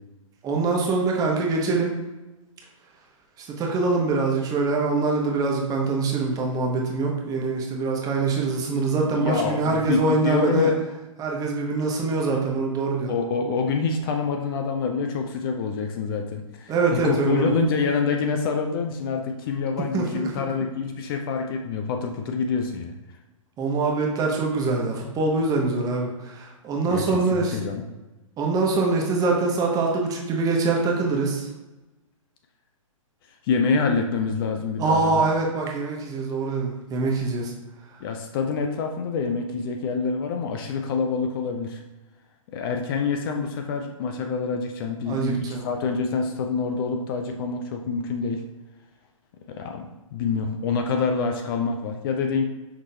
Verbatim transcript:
Ondan sonra da kanka geçelim. İşte takılalım birazcık şöyle. Onlarla da birazcık ben tanışırım. Tam muhabbetim yok. Yeni işte biraz kaynaşırız, ısınırız. Zaten baş günü herkes o oynarmada herkes birbirine ısınıyor zaten. Onu doğru diyor. O, o, o gün hiç tanımadığın adamla bile çok sıcak olacaksın zaten. Evet evet. Öyle olunca yanındakine sarıldığın için artık kim yabancı kim tanıdık hiçbir şey fark etmiyor. Patır putur gidiyorsun yani. O muhabbetler çok güzel ya. Futbol bu yüzden güzel abi. Ondan evet, sonra işte, ondan sonra işte zaten saat altı buçuk gibi geçer takılırız. Yemeği halletmemiz lazım. Bir Aa daha. Evet bak yemek yiyeceğiz doğru dedim. Yemek yiyeceğiz. Ya stadın etrafında da yemek yiyecek yerler var ama aşırı kalabalık olabilir. Erken yesen bu sefer maça kadar acıkacaksın. Bir saat öncesinden stadın orada olup da acıkmamak çok mümkün değil. Ya, bilmiyorum. Ona kadar da aç kalmak var. Ya dediğim